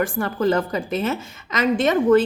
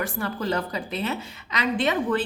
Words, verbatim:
person आपको love करते हैं एंड दे आर गोइंग